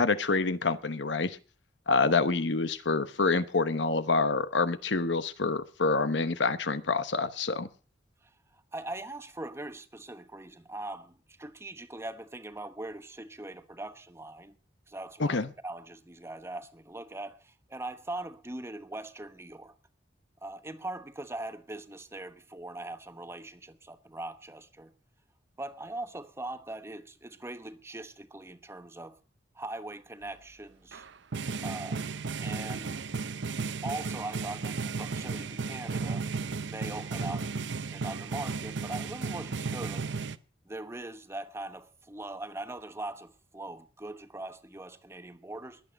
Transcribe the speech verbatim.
had a trading company, right, uh, that we used for for importing all of our our materials for for our manufacturing process. So I, I asked for a very specific reason. Um, strategically, I've been thinking about where to situate a production line, because that's one okay. of the challenges these guys asked me to look at. And I thought of doing it in Western New York, uh, in part because I had a business there before and I have some relationships up in Rochester. But I also thought that it's it's great logistically in terms of highway connections, uh, and also I thought that the proximity to Canada may open up another market, but I really wasn't sure that there is that kind of flow. I mean, I know there's lots of flow of goods across the U S Canadian borders,